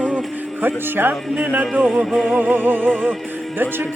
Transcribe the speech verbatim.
хоча б ненадовго.